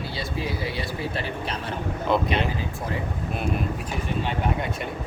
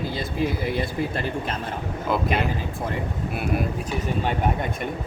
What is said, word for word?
E S P E S P thirty-two camera. Okay. For it, mm-hmm. which is in my bag actually.